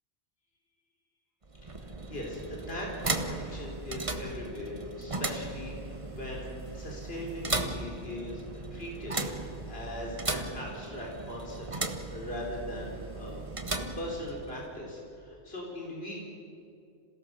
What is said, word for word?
Yes, that connection is everywhere, especially when sustainability is treated as an abstract concept rather than uh, a personal practice. So, individuals